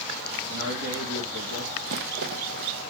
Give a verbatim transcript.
Now I can do it.